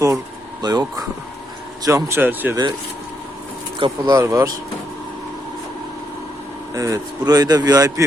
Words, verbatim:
Doktor da yok. Cam çerçeve. Kapılar var. Evet, burayı da V I P